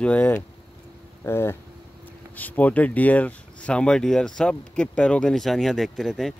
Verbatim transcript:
जो है spotted deer, sambar dear, सब के पैरों के निशानियां देखते रहते हैं।